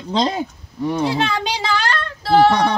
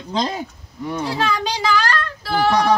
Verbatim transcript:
Hindi namin ha. To.